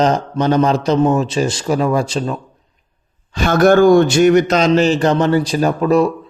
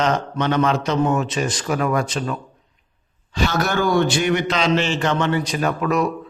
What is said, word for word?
మనం అర్థము చేసుకొనవచ్చును. హగరు జీవితాన్ని గమనించినప్పుడు